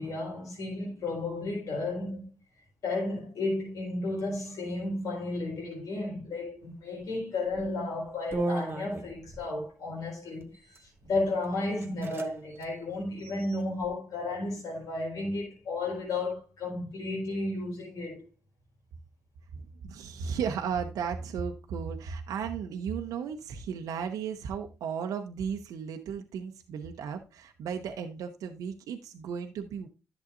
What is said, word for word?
Yeah, she will probably turn turn it into the same funny little game, like making Karan laugh while Tanya Dramatic. freaks out. Honestly, the drama is never ending. I don't even know how Karan is surviving it all without completely losing it. Yeah, that's so cool. And you know, it's hilarious how all of these little things build up. By the end of the week, it's going to be